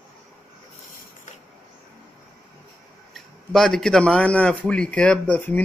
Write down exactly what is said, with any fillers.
بعد كده معانا فولي كاب في